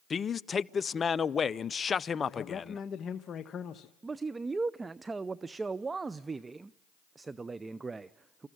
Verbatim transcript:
Please take this man away and shut him up I again. I recommended him for a colonelcy. But even you can't tell what the show was, Vivi, said the lady in grey, who